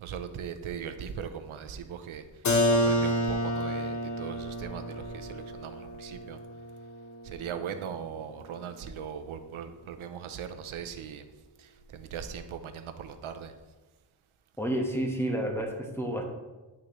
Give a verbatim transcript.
no solo te, te divertís, pero como decís vos que aprendes un poco, ¿no? de, de todos esos temas de los que seleccionamos al principio. Sería bueno, Ronald, si lo vol- vol- volvemos a hacer, no sé si tendrías tiempo mañana por la tarde. Oye, sí, sí, la verdad es que estuvo